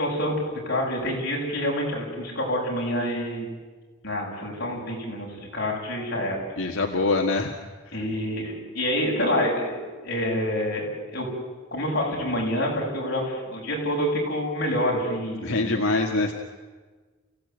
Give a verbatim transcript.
noção de cardio. Tem dias que realmente a música acorda de manhã e nada, são só uns vinte minutos de cardio e já era. E já boa, né? E, e aí, sei lá, é, eu, como eu faço de manhã, parece que eu já, o dia todo eu fico melhor, assim. Rende mais, né?